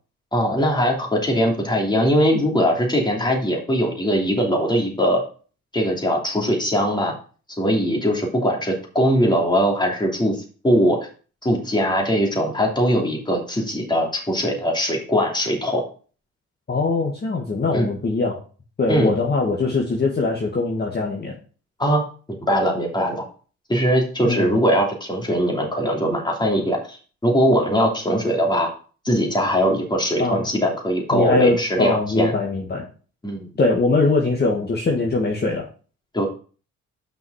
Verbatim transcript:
哦，那还和这边不太一样，因为如果要是这边，它也会有一个一个楼的一个这个叫储水箱吧，所以就是不管是公寓楼啊，还是住户住家这一种，它都有一个自己的储水的水罐、水桶。哦，这样子，那我们不嗯一样。对，我嗯的话，我就是直接自来水供应到家里面。啊，明白了明白了。其实就是如嗯，果要是停水，你们可能就麻烦一点。如果我们要停水的话，自己家还有一个水桶，啊，基本可以你还有够维持两哦，明天。白明白。嗯。对，我们如果停水，我们就瞬间就没水了。对。